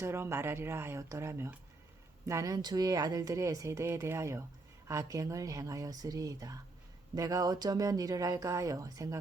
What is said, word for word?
이처럼 말하리라 하였더라며 나는 주의 아들들의 세대에 대하여 악행을 행하였으리이다. 내가 어쩌면 이를 할까 하여 생각